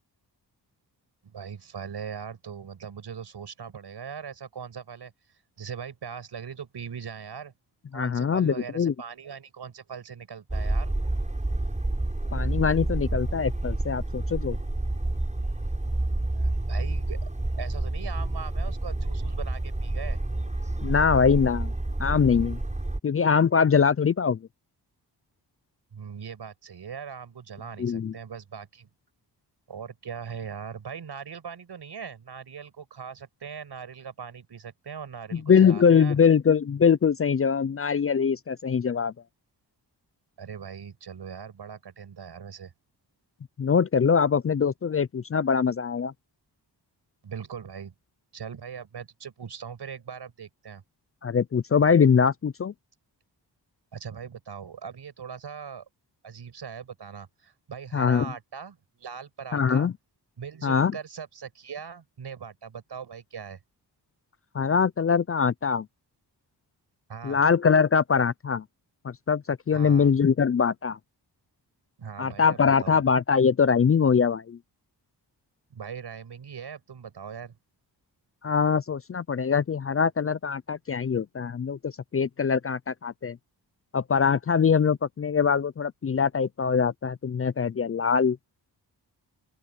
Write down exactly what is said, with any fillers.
भाई फल है यार, तो मतलब मुझे तो सोचना पड़ेगा यार, ऐसा कौन सा फल है। जैसे भाई प्यास लग रही तो पी भी जाए यार। हाँ कौन से हाँ फल वगैरह से बिल्कुल। पानी वानी कौन से फल से निकलता है यार। पानी वानी तो निकलता है फल से, आप सोचो तो। भाई ऐसा तो नहीं आम वाम है उसको जूस वूस बना के पी गए। ना भाई ना, आम नहीं है, क्योंकि आम को आप जला थोड़ी पाओगे। हम्म, ये बात सही है यार, आम को जला नहीं हम्म, सकते हैं बस बाकी। और क्या है यार भाई, नारियल पानी तो नहीं है, नारियल को खा सकते हैं, नारियल का पानी पी सकते हैं और नारियल को जला बिल्कुल दें यार। बिल्कुल बिल्कुल सही जवाब, नारियल ही इसका सही जवाब है। अरे भाई चलो यार, बड़ा कठिन था यार वैसे। नोट कर लो, आप अपने दोस्तों से पूछना, बड़ा मजा आएगा। बिल्कुल भाई। चल भाई, अब मैं तुझसे पूछता हूँ फिर एक बार, अब देखते हैं। अरे पूछो भाई, बिंदास पूछो। अच्छा भाई बताओ, अब ये थोड़ा सा अजीब सा है, बताना। भाई, हरा हाँ आटा, लाल हाँ पराठा, हाँ मिलजुल हाँ। कर सब सखिया ने बांटा, बताओ भाई क्या है। हरा कलर का आटा, हाँ। लाल कलर का पराठा, और सब सखियों ने हाँ। मिलजुल कर बांटा। हाँ भाई, आटा अब पराठा बताओ। बाटा, ये तो राइमिंग हो गया भाई। भाई राइमिंग ही है, अब तुम बताओ यार। आ, सोचना पड़ेगा कि हरा कलर का आटा क्या ही होता है, हम लोग तो सफेद कलर का आटा खाते हैं। और पराठा भी हम लोग पकने के बाद वो थोड़ा पीला टाइप का हो जाता है, तुमने कह दिया लाल।